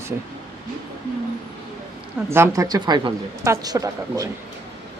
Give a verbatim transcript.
দাম থাকছে পাঁচশো টাকা করে।